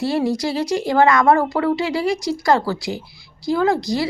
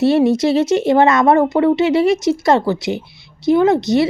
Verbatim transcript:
দিয়ে নিচে গেছি। এবার আবার ওপরে উঠে দেখি চিৎকার করছে। কী হলো গিয়ে